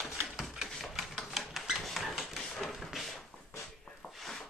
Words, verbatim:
(no speech)